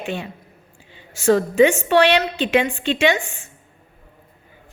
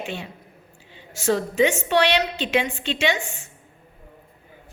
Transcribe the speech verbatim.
हैं. So this poem Kittens Kittens